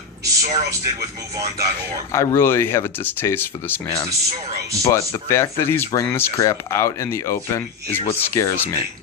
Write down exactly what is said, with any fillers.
Soros did with move on dot org. I really have a distaste for this man. But the fact that he's bringing this crap out in the open is what scares me.